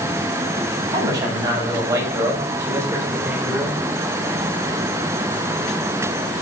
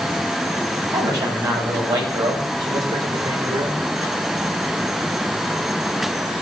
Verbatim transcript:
I wish I'm not a little white girl, she whispered to the kangaroo.